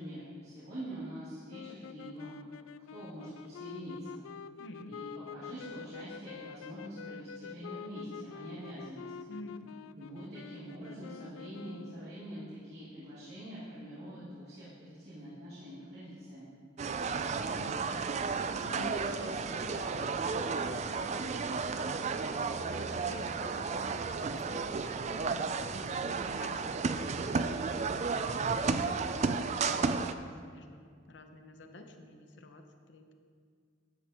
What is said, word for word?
Привет. Сегодня у нас вечер фильма «Кто может присоединиться?» Мгм. И покажи, что участие– это возможность провести время вместе, а не обязанность. Мгм. Ну и таким образом со временем, со временем такие приглашения формируют у всех позитивные отношения к традициям. Между разными задачами и не срываться при этом.